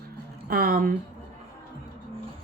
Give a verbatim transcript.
Um,